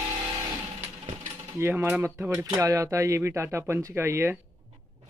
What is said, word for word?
ये हमारा मत्था बर्फी आ जाता है, ये भी टाटा पंच का ही है।